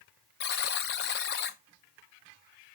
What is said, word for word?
(no speech)